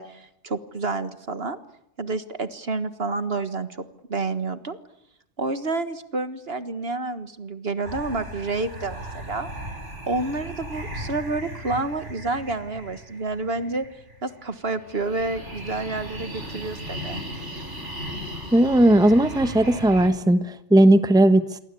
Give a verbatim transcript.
çok güzeldi falan. Ya da işte Ed Sheeran'ı falan da o yüzden çok beğeniyordum. O yüzden hiç böyle müzikler dinleyemezmişim gibi geliyordu ama bak Rave de mesela. Onları da bu sıra böyle kulağıma güzel gelmeye başladı. Yani bence biraz kafa yapıyor ve güzel yerlere götürüyor seni. Hmm, o zaman sen şey de seversin. Lenny Kravitz